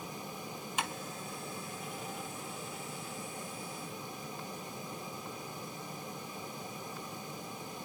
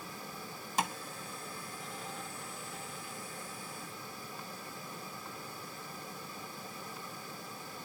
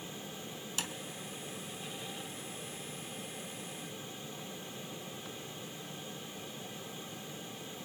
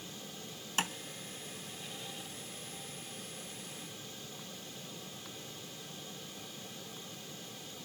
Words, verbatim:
(no speech)